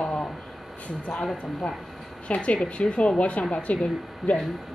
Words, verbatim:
哦，复杂了怎么办？像这个，比如说我想把这个人